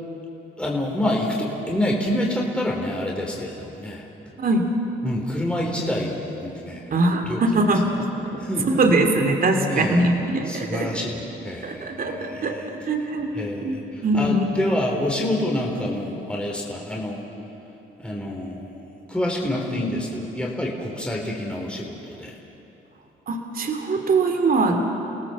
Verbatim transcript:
あのまあ行くとね決めちゃったらねあれですけれどもね、はい、うん、車一台ね料金ですそうですね、確かに、えー、素晴らしい、えーえー、あではお仕事なんかもあれですか、あのあの詳しくなくていいんですけど、やっぱり国際的なお仕事で。あ、仕事は今